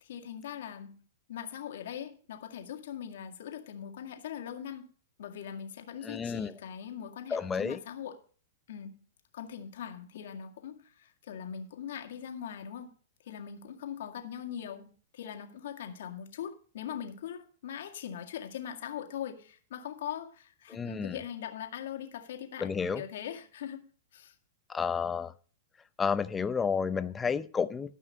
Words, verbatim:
Thì thành ra là mạng xã hội ở đây ấy, nó có thể giúp cho mình là giữ được cái mối quan hệ rất là lâu năm, bởi vì là mình sẽ vẫn duy Ừm, trì cái mối quan hệ đồng trên ý. mạng xã hội. Ừm, còn thỉnh thoảng thì là nó cũng, kiểu là, mình cũng ngại đi ra ngoài, đúng không? Thì là mình cũng không có gặp nhau nhiều, thì là nó cũng hơi cản trở một chút. Nếu mà mình cứ mãi chỉ nói chuyện ở trên mạng xã hội thôi, mà không có h thực Ừm. hiện hành động là "A lô, đi cà phê đi Mình bạn", kiểu hiểu. thế. Ờ, ờ, mình hiểu rồi, mình thấy cũng